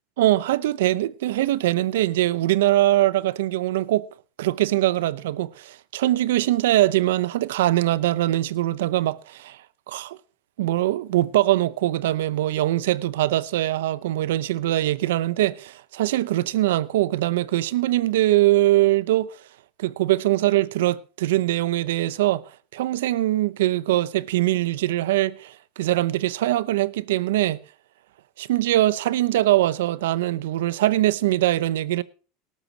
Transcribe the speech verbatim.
어 하도 되는 해도 되는데 인제 우리나라 같은 경우는 꼭 그렇게 생각을 하더라고. '천주교 신자여야지만 하드 가능하다.'라는 식으로다가 막 커 뭐 못 박아 놓고 그다음에 뭐 영세도 받았어야 하고 뭐 이런 식으로 다 얘기를 하는데 사실 그렇지는 않고 그다음에 그 신부님들도 그 고백 성사를 들었 들은 내용에 대해서 평생 그것의 비밀 유지를 할 그 사람들이 서약을 했기 때문에 심지어 살인자가 와서 "나는 누구를 살인했습니다." 이런 얘기를